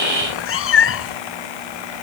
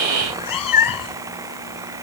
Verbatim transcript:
(no speech)